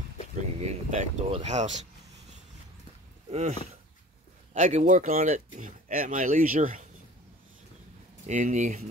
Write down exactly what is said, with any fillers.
Bringing in the back door of the house. Uh, I could work on it at my leisure in the